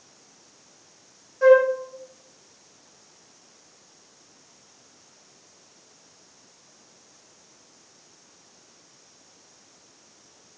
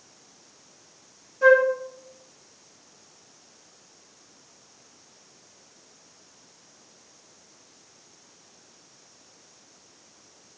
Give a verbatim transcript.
(no speech)